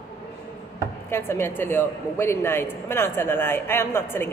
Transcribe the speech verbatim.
Can't tell me I tell you, my wedding night, I'm not telling a lie. I am not telling